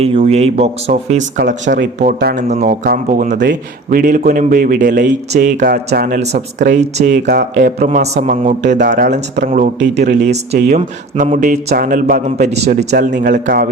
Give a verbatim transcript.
U A box office collection റിപ്പോർട്ടാണ് ഇന്ന് നോക്കാൻ പോകുന്നത്. വീഡിയോയിൽ കൊനുമ്പ് വീഡിയോ ലൈക്ക് ചെയ്യുക, ചാനൽ സബ്സ്ക്രൈബ് ചെയ്യുക. ഏപ്രിൽ മാസം അങ്ങോട്ട് ധാരാളം ചിത്രങ്ങൾ ഒ ടി ടി റിലീസ് ചെയ്യും. നമ്മുടെ ചാനൽ ഭാഗം പരിശോധിച്ചാൽ നിങ്ങൾക്ക്